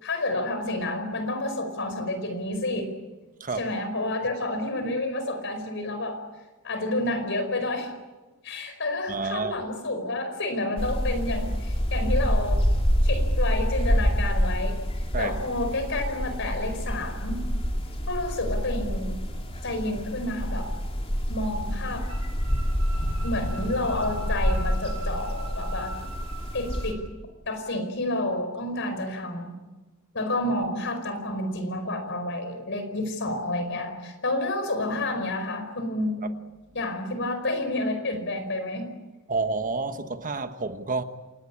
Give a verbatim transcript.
ถ้าเกิดเราทำสิ่งนั้นมันต้องประสบความสำเร็จอย่างนี้สิใช่ไหมเพราะว่าด้วยความที่มันไม่มีประสบการณ์ชีวิตแล้วแบบอาจจะดูหนักเยอะไปหน่อยแต่ก็คาดหวังสูงว่าสิ่งนั้นมันต้องเป็นอย่างอย่างที่เราคิดไว้จินตนาการไว้แต่พอใกล้ๆมันมาแตะเลขสามก็รู้สึกว่าตัวเองใจเย็นขึ้นนะแบบมองภาพเหมือนเราเอาใจมาจดจ่อแบบว่าติดติดกับสิ่งที่เราต้องการจะทำแล้วก็มองภาพจำความเป็นจริงมากกว่าตอนวัยเลขยี่สิบสองอะไรเงี้ยแล้วเรื่องสุขภาพเนี้ยค่ะคุณอย่างคิดว่าตัวเองมีอะไรเปลี่ยนแปลงไปไหมอ๋อสุขภาพผมก็